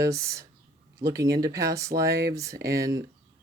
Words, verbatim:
Looking into past lives and